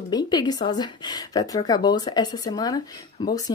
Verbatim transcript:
Bem preguiçosa pra trocar a bolsa essa semana. A bolsinha